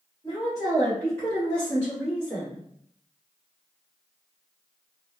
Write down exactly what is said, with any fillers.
Now, Adela, be good and listen to reason.